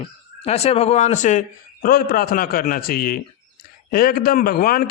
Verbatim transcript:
ऐसे भगवान से रोज़ प्रार्थना करना चाहिए। एकदम भगवान